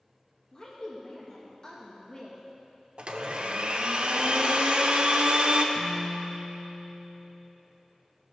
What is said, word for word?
Why do you wear that ugly wig?